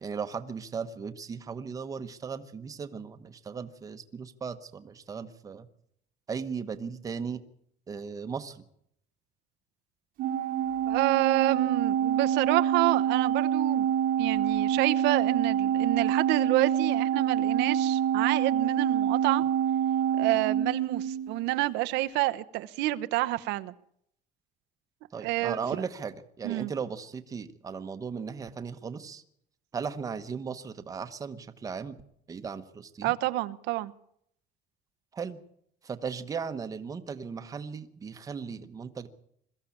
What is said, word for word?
يعني لو حد بيشتغل في بيبسي يحاول يدور يشتغل في في سبعة، ولا يشتغل في سبيروسباتس، ولا يشتغل في أي بديل تاني آه، مصري. أم، بصراحة أنا برضو يعني شايفة إن ال- إن لحد دلوقتي إحنا ما لقيناش عائد من المقاطعة أه، ملموس، أو إن أنا أبقى شايفة التأثير بتاعها فعلا. طيب أه، أنا ف... أقول لك حاجة، يعني أنت مم. لو بصيتي على الموضوع من ناحية تانية خالص، هل إحنا عايزين مصر تبقى أحسن بشكل عام بعيد عن اه فلسطين؟ طبعا طبعا. حلو. فتشجيعنا للمنتج المحلي بيخلي المنتج